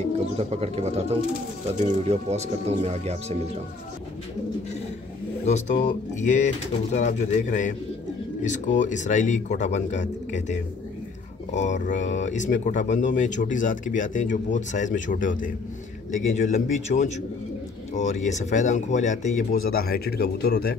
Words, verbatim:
कबूतर पकड़ के बताता हूँ, तो अभी वीडियो पॉज करता हूँ, मैं आगे आपसे मिलता हूँ। दोस्तों ये कबूतर आप जो देख रहे हैं इसको इसराइली कोटाबंद कहते हैं, और इसमें कोटाबंदों में छोटी ज़ात के भी आते हैं जो बहुत साइज़ में छोटे होते हैं, लेकिन जो लंबी चोंच और ये सफ़ेद आंखों वाले आते हैं ये बहुत ज़्यादा हाइटेड कबूतर होता है।